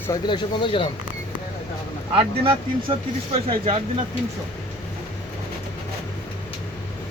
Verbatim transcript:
ছয় কিলো একশো পঞ্চাশ গ্রাম আট দিনা তিনশো তিরিশ পয়সা হয়েছে আট দিনা তিনশো